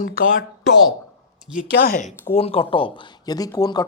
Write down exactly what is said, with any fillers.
का टॉप, ये क्या है? कोन का टॉप। यदि कोन का